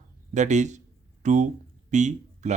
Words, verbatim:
that is two p plus